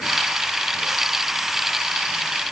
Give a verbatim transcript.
(no speech)